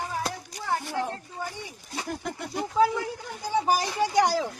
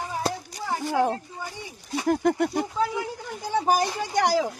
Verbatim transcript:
આવે જુઓ આટલા દોરી સુપર મની તો પેલા ભાઈ જો જાયો